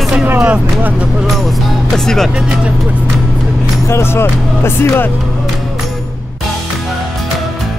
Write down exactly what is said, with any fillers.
Спасибо. Ладно, пожалуйста. Спасибо. Хорошо. Спасибо.